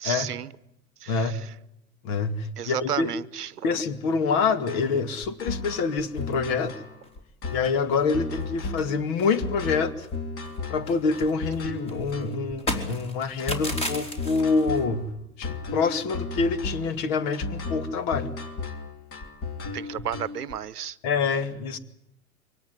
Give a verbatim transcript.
É, Sim. Né? Né? Exatamente. E, aí, e assim, por um lado, ele é super especialista em projeto, e aí agora ele tem que fazer muito projeto para poder ter um rendi, um, um, uma renda um pouco próxima do que ele tinha antigamente com pouco trabalho. Tem que trabalhar bem mais. É, isso.